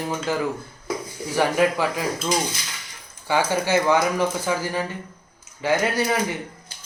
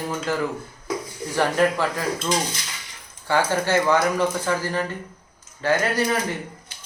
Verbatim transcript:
ఉంటారు. Is hundred percent true. కాకరకాయ వారంలో ఒకసారి తినండి, డైరెక్ట్ తినండి,